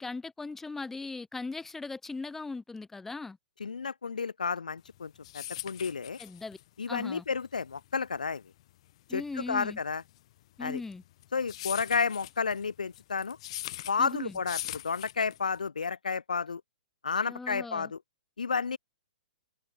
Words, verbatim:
Okay. అంటే కొంచెం అది కంజెస్టెడ్‌గా చిన్నగా ఉంటుంది కదా! చిన్న కుండీలు కాదు. మంచి కొంచెం పెద్ద కుండీలే. పెద్దవి. ఆహా! ఇవన్నీ పెరుగుతాయి. మొక్కలు కదా ఇవి. హ్మ్. చెట్లు కాదు హ్మ్. కదా! అది. హుహు. సో, ఈ కూరగాయ మొక్కలన్నీ పెంచుతాను. పాదులు హుహు. కూడా ఇప్పుడు దొండకాయ పాదు, బీరకాయ పాదు, ఆనపకాయ ఓహో! పాదు ఇవన్నీ